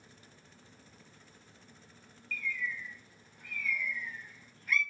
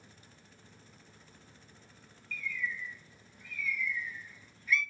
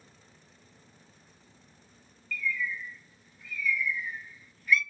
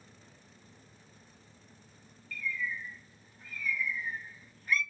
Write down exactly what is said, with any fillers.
(no speech)